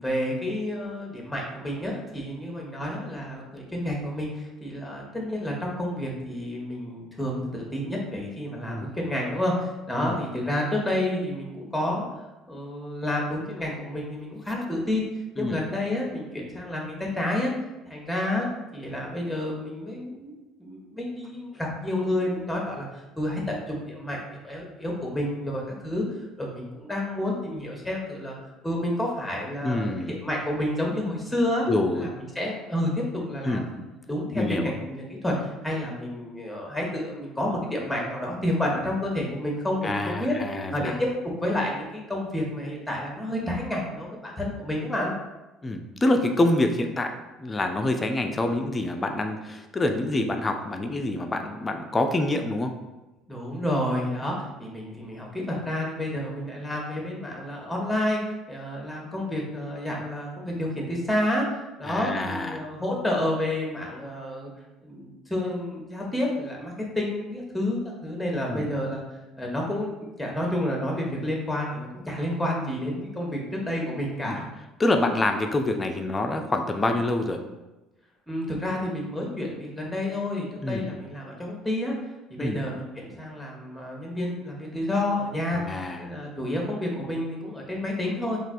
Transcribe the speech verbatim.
Về cái, ơ, điểm mạnh của mình á, thì như mình nói á là về chuyên ngành của mình thì là tất nhiên là trong công việc thì mình thường tự tin nhất về khi mà làm Ừm. đúng chuyên ngành, đúng không? Đó, Ừm. thì thực ra trước đây thì mình cũng có, ờ, làm đúng chuyên ngành của mình thì mình cũng khá là tự tin, nhưng mà Ừm. gần đây á, mình chuyển sang làm nghề tay trái á, thành ra á thì là bây giờ mình mới, ừm, mới đi gặp nhiều người mình nói bảo là "Ừ, hãy tận dụng điểm mạnh, điểm yếu yếu của mình" rồi các thứ. Rồi mình cũng đang muốn tìm hiểu xem thử là, ừ, mình có phải là cái Ừm. điểm mạnh của mình giống như hồi xưa á, là Ừ. mình sẽ, ừ, tiếp tục là Ừm, làm đúng theo mình chuyên hiểu. ngành của mình là kỹ thuật, hay là mình, ờ, hãy tự mình có một cái điểm mạnh nào đó tiềm ẩn ở trong cơ thể của mình không để mình không À, biết, à, à, để tiếp tục với lại những cái công việc mà hiện tại là nó hơi trái ngành đối với bản thân của mình á bạn. Ừm, tức là cái công việc hiện tại là nó hơi trái ngành so với những gì mà bạn đang tức là những gì bạn học và những cái gì mà bạn bạn có kinh nghiệm, đúng không? Đúng rồi, đó, thì mình thì mình học kỹ thuật ra nhưng bây giờ mình lại làm về bên mảng là online, ờ, làm công việc, ờ, dạng là công việc điều khiển từ xa á. Đó, thì, À. ờ, hỗ trợ về mảng, ờ, ừm, thương giao tiếp rồi lại marketing các thứ, các thứ nên là bây Ừm. giờ là, ờ, nó cũng chả nói chung là nói về việc liên quan thì nó cũng chả liên quan gì đến cái công việc trước đây của mình cả. Tức là bạn làm cái công việc này thì nó đã khoảng tầm bao nhiêu lâu rồi? Ừm, thực ra thì mình mới chuyển việc gần đây thôi, trước đây Ừm. là mình làm ở trong công ty á, thì bây Ừm. giờ mình chuyển sang làm, ờ, nhân viên làm việc tự do ở nhà, nên À. là chủ yếu công việc của mình thì cũng ở trên máy tính thôi.